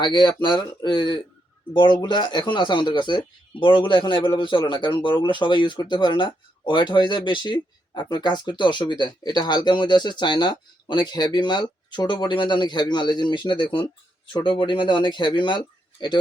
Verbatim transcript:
আগে আপনার বড়গুলা এখন আছে আমাদের কাছে, বড়গুলো এখন অ্যাভেলেবল চলে না, কারণ বড়গুলো সবাই ইউজ করতে পারে না, ওয়েট হয়ে যায় বেশি, আপনার কাজ করতে অসুবিধা। এটা হালকার মধ্যে আছে চায়না, অনেক হেভি মাল, ছোটো বডির মধ্যে অনেক হেভি মাল। এই যে মেশিনে দেখুন ছোটো বডির মধ্যে অনেক হেভি মাল, এটা